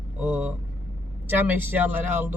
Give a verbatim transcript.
o cam eşyaları aldı.